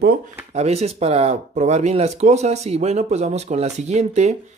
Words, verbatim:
a veces para probar bien las cosas. Y bueno, pues vamos con la siguiente.